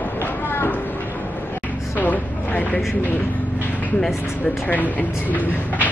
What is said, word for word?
So I literally missed the turn into